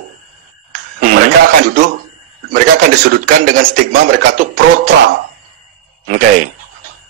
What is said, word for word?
hmm. mereka akan duduk, mereka akan disudutkan dengan stigma mereka tuh pro Trump. Oke. Okay.